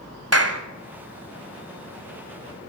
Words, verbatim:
(no speech)